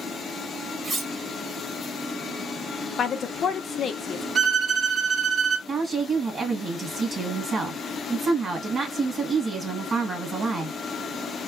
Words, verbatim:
By the deported snakes he is... Now Jegu had everything to see to himself, and somehow it did not seem so easy as when the farmer was alive.